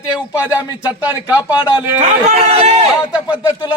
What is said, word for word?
ఉపాధి హామీ చట్టాన్ని కాపాడాలి, పాత పద్ధతుల